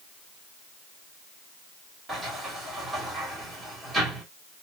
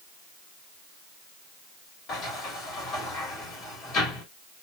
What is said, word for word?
(no speech)